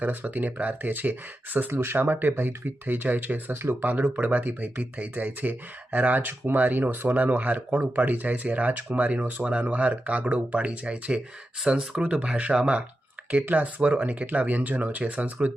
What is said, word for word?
સરસ્વતીને પ્રાર્થે છે। સસલું શા માટે ભયભીત થઈ જાય છે? સસલું પાંદડું પડવાથી ભયભીત થઈ જાય છે। રાજકુમારીનો સોનાનો હાર કોણ ઉપાડી જાય છે? રાજકુમારીનો સોનાનો હાર કાગડો ઉપાડી જાય છે। સંસ્કૃત ભાષામાં કેટલા સ્વર અને કેટલા વ્યંજનો છે? સંસ્કૃત